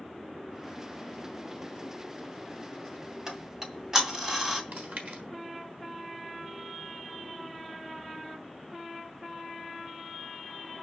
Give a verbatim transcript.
(no speech)